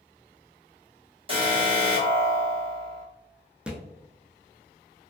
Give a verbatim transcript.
(no speech)